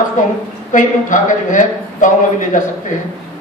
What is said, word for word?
कई उठा कर जो है गाँव में भी ले जा सकते हैं।